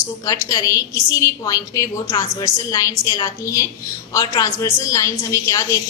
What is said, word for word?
को कट करें किसी भी पॉइंट पे वो ट्रांसवर्सल लाइंस कहलाती हैं। और ट्रांसवर्सल लाइंस हमें क्या देते